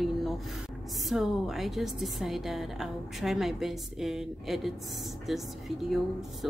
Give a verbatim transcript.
enough. So I just decided I'll try my best and edit this video. So